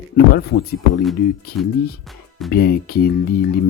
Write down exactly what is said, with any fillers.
Nous allons faire parler de Kelly. Bien, Kelly,